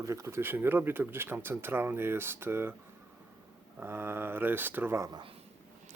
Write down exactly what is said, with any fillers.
Jak tutaj się nie robi, to gdzieś tam centralnie jest rejestrowana.